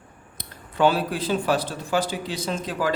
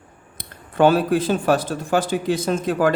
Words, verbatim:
from equation first, तो first equation के according